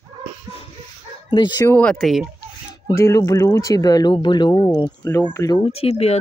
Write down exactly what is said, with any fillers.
Да чего ты? Да люблю тебя, люблю, люблю тебя.